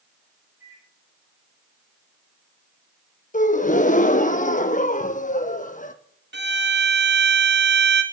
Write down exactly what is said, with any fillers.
(no speech)